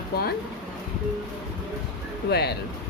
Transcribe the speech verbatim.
upon twelve.